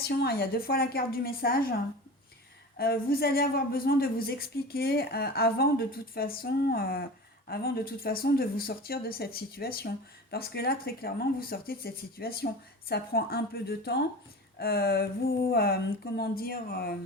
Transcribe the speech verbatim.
Il y a deux fois la carte du message. Euh, vous allez avoir besoin de vous expliquer euh, avant de toute façon, euh, avant de toute façon de vous sortir de cette situation. Parce que là, très clairement, vous sortez de cette situation. Ça prend un peu de temps. Euh, vous, euh, comment dire... Euh,